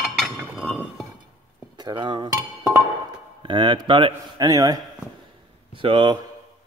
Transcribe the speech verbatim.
Ta-da. And that's about it. Anyway, so